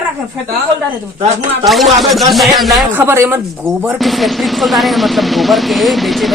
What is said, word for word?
खबर है गोबर की फैक्ट्री खोल रहे हैं, मतलब गोबर के बेचे